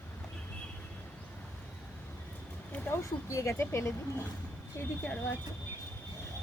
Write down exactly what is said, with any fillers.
এটাও শুকিয়ে গেছে, ফেলে দিই। সেইদিকে আরও আছে।